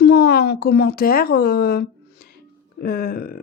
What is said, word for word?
moi en commentaire, heu heu